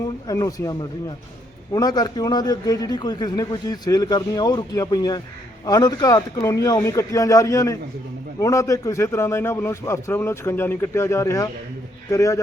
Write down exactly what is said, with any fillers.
ਐਨਓਸੀਆਂ ਮਿਲ ਰਹੀਆਂ, ਉਹਨਾਂ ਕਰਕੇ ਉਹਨਾਂ ਦੇ ਅੱਗੇ ਜਿਹੜੀ ਕੋਈ ਕਿਸੇ ਨੇ ਕੋਈ ਚੀਜ਼ ਸੇਲ ਕਰਨੀ ਆ ਉਹ ਰੁਕੀਆਂ ਪਈਆਂ। ਅਣਅਧਿਕਾਰਤ ਕਲੋਨੀਆਂ ਉਵੇਂ ਕੱਟੀਆਂ ਜਾ ਰਹੀਆਂ ਨੇ, ਉਹਨਾਂ ਤੇ ਕਿਸੇ ਤਰ੍ਹਾਂ ਦਾ ਇਹਨਾਂ ਵੱਲੋਂ ਅਫਸਰਾਂ ਵੱਲੋਂ ਸ਼ਿਕੰਜਾ ਨਹੀਂ ਕੱਟਿਆ ਜਾ ਰਿਹਾ ਕਰਿਆ